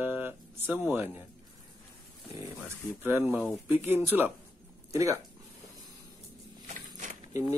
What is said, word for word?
semuanya. Nih, Mas Gibran mau bikin sulap. Ini Kak. Ini